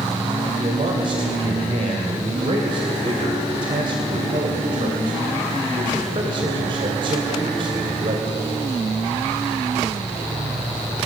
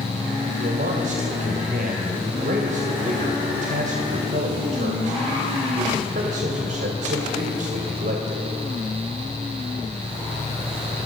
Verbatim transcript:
The largest and greatest figure attached to the collecting terms the predecessors had so previously developed.